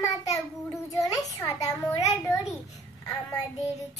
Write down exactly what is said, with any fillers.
মাতা গুরুজনের সদা মোরা ডরি, আমাদের